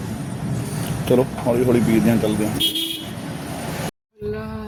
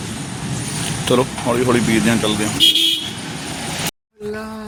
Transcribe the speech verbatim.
ਚਲੋ ਹੌਲੀ ਹੌਲੀ ਬੀਜਦੇ ਹਾਂ, ਚੱਲਦੇ ਹਾਂ।